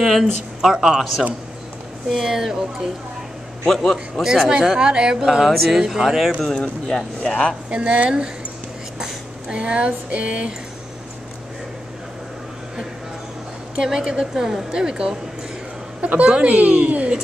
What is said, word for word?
Fans are awesome. Yeah, they're okay. What what what's There's that? There's my Is hot that? air balloon. Oh, it is hot air balloon. Yeah, yeah. And then I have a. I can't make it look normal. There we go. A, a bunny. bunny.